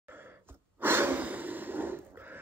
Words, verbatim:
(no speech)